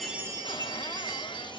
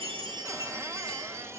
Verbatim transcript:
(no speech)